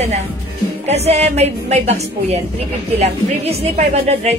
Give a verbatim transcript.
Kasi may may box po yan. three fifty lang. Previously, five hundred, right?